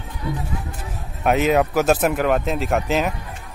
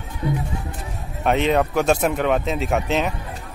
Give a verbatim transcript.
आइए आपको दर्शन करवाते हैं, दिखाते हैं।